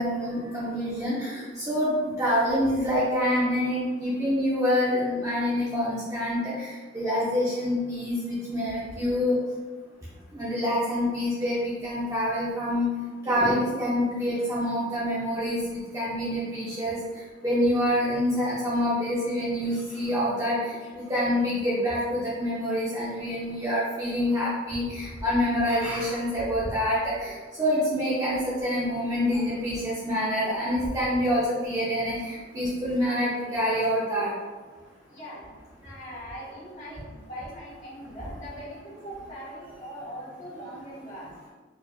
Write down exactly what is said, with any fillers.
Con- conclusion. So traveling is like an uh, keeping your mind in a constant relaxation peace, which make you relax and peace, where we can travel from traveling can create some of the memories which can be in a precious when you are in so- some of days when you see all that you can be get back to that memories, and when you are feeling happy on memorizations about that, so it's make an such a moment in a precious manner, and it can be also create in a peaceful manner to carry out that. Yeah, uh, in my by my end, the benefits of traveling are also long and vast.